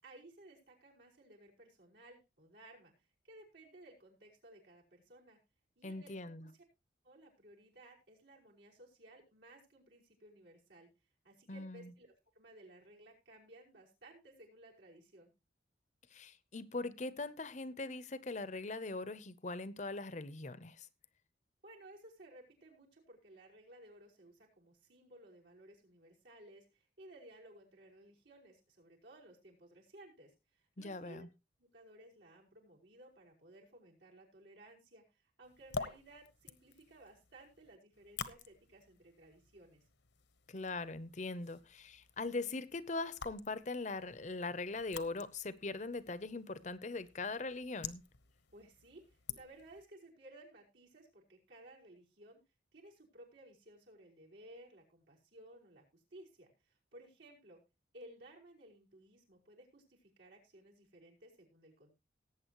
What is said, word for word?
Ahí se destaca más el deber personal o dharma, que depende del contexto de cada persona. Y en el Entiendo. confucianismo, la prioridad es la armonía social más que un principio universal. Así que el peso y Mm. la forma de la regla cambian bastante según la tradición. ¿Y por qué tanta gente dice que la regla de oro es igual en todas las religiones? Bueno, eso se repite mucho porque la regla de oro se usa como símbolo de valores universales y de diálogo entre religiones, sobre todo en los tiempos recientes. Ya Los líderes veo. educadores la han promovido para poder fomentar la tolerancia, aunque en realidad simplifica bastante las diferencias éticas entre tradiciones. Claro, entiendo. Al decir que todas comparten la, r- la regla de oro, ¿se pierden detalles importantes de cada religión? Pues sí, la verdad es que se pierden matices porque cada religión tiene su propia visión sobre el deber, la compasión o la justicia. Por ejemplo, el Dharma en el hinduismo puede justificar acciones diferentes según el contexto.